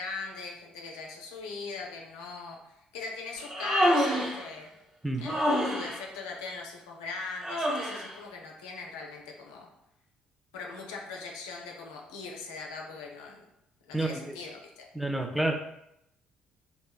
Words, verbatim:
grande, gente que ya hizo su vida, que no, que ya tiene su casa, que mm. en su defecto ya tienen los hijos grandes, entonces es como que no tienen realmente como por mucha proyección de como irse de acá porque no, no, no tiene sentido, ¿viste? No, no, claro.